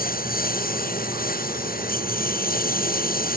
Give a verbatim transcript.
(no speech)